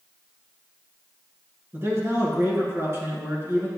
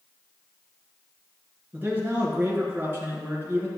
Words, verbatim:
But there's now a graver corruption at work even